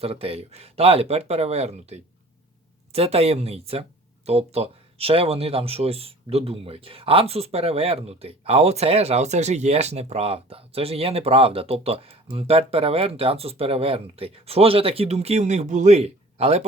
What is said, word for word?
стратегію. Далі, перевернутий. Це таємниця. Тобто, ще вони там щось додумають. Ансус перевернутий. А оце ж, а оце ж і є ж неправда. Це ж і є неправда. Тобто, перевернутий, ансус перевернутий. Схоже, такі думки в них були. Але